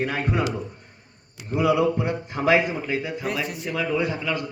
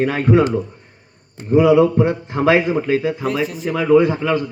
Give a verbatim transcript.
घेऊन आलो घेऊन आलो परत थांबायचं म्हटलं इथं थांबायचं मला डोळे झाकणार होते.